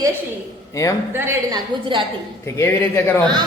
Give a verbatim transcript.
દેશી એમ દરેડના ગુજરાતી ઠીક એવી રીતે કરો